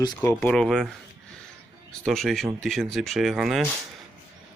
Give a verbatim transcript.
Wszystko oporowe, sto sześćdziesiąt tysięcy przejechane.